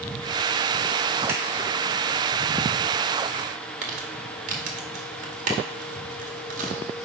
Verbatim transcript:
(no speech)